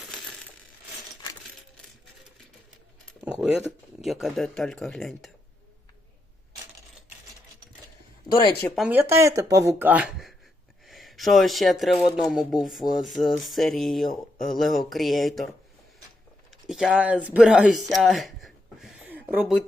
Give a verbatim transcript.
Ого, яка деталька, гляньте. До речі, пам'ятаєте павука? Що ще три в одному був з серії Lego Creator? Я збираюся робити